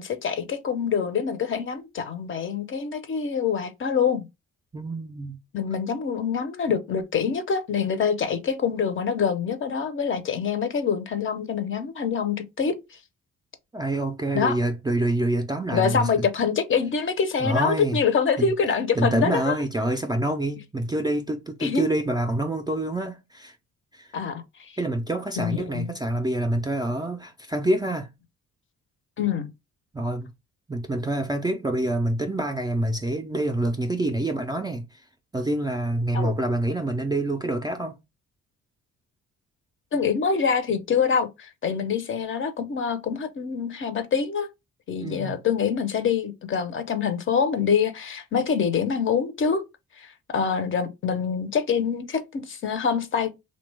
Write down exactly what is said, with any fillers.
sẽ chạy cái cung đường để mình có thể ngắm trọn vẹn cái mấy cái quạt đó luôn. Ừm. Mình mình ngắm ngắm nó được được kỹ nhất á, thì người ta chạy cái cung đường mà nó gần nhất ở đó, với lại chạy ngang mấy cái vườn thanh long cho mình ngắm thanh long trực tiếp. Ê, ô kê, rồi Đó. giờ rồi rồi rồi giờ tóm lại Rồi là mình xong rồi s chụp hình check-in với mấy cái xe đó, tất nhiên Rồi, là không thể thiếu bình cái đoạn chụp bình hình tĩnh đó bà đó. ơi, trời ơi, sao bà nôn vậy? Mình chưa đi, tôi tôi tôi chưa đi mà bà còn nôn hơn tôi luôn á. À. Ý là mình chốt khách sạn trước này, Ừm. khách sạn là bây giờ là mình thuê ở Phan Thiết ha? Ừm. Rồi, mình mình thuê ở Phan Thiết, rồi bây giờ mình tính ba ngày là mình sẽ đi lần lượt những cái gì nãy giờ bà nói nè. Đầu tiên là ngày một Ừ. là bà nghĩ là mình nên đi luôn cái đồi cát hông? Tôi nghĩ mới ra thì chưa đâu, tại mình đi xe ra đó cũng, ơ, cũng hết hai ba tiếng á, thì Ừm. giờ tôi nghĩ mình sẽ đi gần ở trong thành phố, mình đi mấy cái địa điểm ăn uống trước, ờ, rồi mình check-in khách s homestay